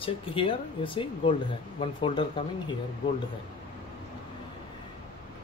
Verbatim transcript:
check here, you see gold hai, one folder coming here, gold hai.